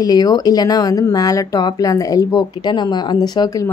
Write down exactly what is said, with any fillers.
இல்லையோ இல்லைனா வந்து மேலே டாப்பில் அந்த எல்போ கிட்ட நம்ம அந்த சர்க்கிள்